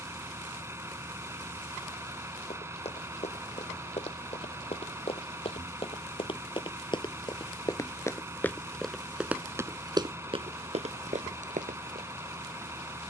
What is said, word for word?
(no speech)